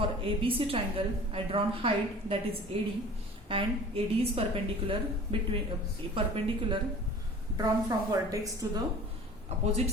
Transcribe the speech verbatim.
For A B C triangle, I drawn height, that is A D, and A D is perpendicular between uh, perpendicular drawn from vertex to the opposite